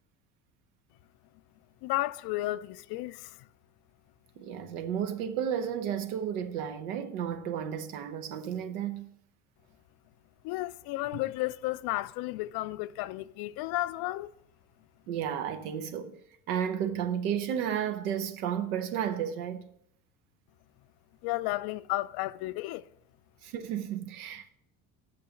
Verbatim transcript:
That's rare these days. Yes, like most people listen just to reply, right? Not to understand or something like that. Yes, even good listeners naturally become good communicators as well. Yeah, I think so. And good communication have this strong personalities, right? You're leveling up every day.